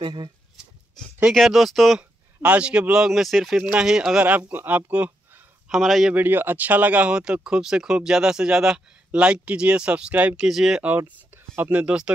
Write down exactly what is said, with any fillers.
सकते हैं। ठीक है दोस्तों, आज के ब्लॉग में सिर्फ इतना ही। अगर आपको आपको हमारा ये वीडियो अच्छा लगा हो तो खूब से खूब ज़्यादा से ज़्यादा लाइक कीजिए, सब्सक्राइब कीजिए और अपने दोस्तों